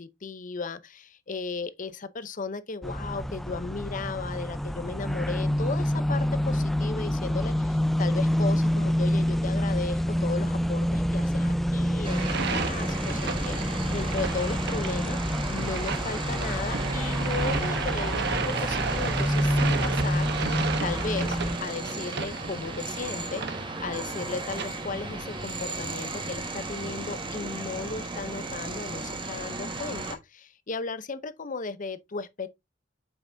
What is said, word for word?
positiva, eh, esa persona que, guau, que yo admiraba, de la que yo me enamoré, toda esa parte positiva, diciéndole tal vez cosas como que: "Oye, yo te agradezco todos los aportes que haces aquí en en esta situación que dentro de todos los problemas no nos falta nada", y luego de tener algo positivo, entonces sí pasar tal vez a decirle cómo te sientes, a decirle tal vez cuál es ese comportamiento que él está teniendo y no lo está notando, no se está dando cuenta, y hablar siempre como desde tu